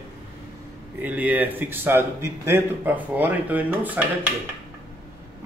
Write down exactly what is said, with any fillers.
ele é fixado de dentro para fora, então ele não sai daqui, ó.